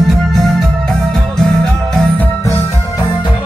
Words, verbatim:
(no speech)